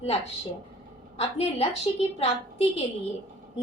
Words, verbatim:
लक्ष्य। अपने लक्ष्य की प्राप्ति के लिए